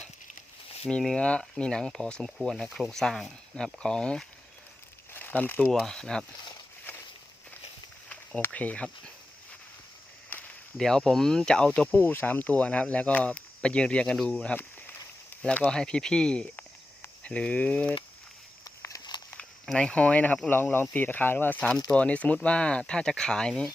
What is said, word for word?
มีเนื้อมีหนังพอสมควรนะโครงสร้างนะครับของลำตัวนะครับโอเคครับเดี๋ยวผมจะเอาตัวผู้สามตัวนะครับแล้วก็ไปยืนเรียงกันดูนะครับแล้วก็ให้พี่ๆหรือนายห้อยนะครับลองลองตีราคาว่าสามตัวนี้สมมุติว่าถ้าจะขายนี้